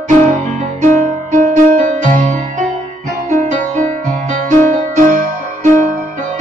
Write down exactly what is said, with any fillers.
(no speech)